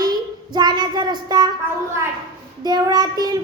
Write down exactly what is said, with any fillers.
जाण्याचा रस्ता पाऊलवाट. देवळातील